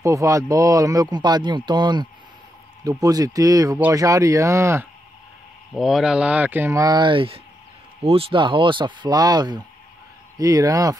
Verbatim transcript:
Povoado Bola, meu compadrinho Tony do Positivo, Bojarian. Bora lá, quem mais? Urso da Roça, Flávio, Irã,